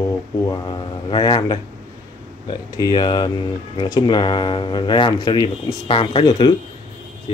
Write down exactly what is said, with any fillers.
của Gaia đây. Đấy, thì uh, nói chung là Gaia series mà cũng spam khá nhiều thứ.